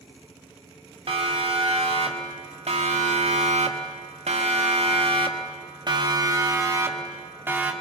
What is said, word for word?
(no speech)